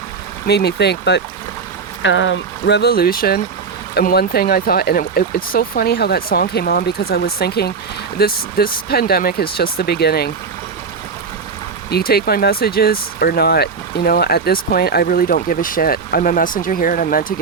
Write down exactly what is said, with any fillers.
made me think. But um, Revolution, and one thing I thought, and it, it, it's so funny how that song came on, because I was thinking, this this pandemic is just the beginning. You take my messages or not, you know, at this point, I really don't give a shit. I'm a messenger here, and I'm meant to